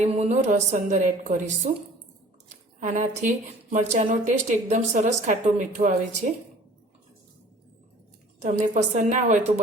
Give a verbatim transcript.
લીંબુનો રસ અંદર એડ કરીશું. આનાથી મરચાંનો ટેસ્ટ એકદમ સરસ ખાટો મીઠો આવે છે. તમને પસંદ ના હોય તો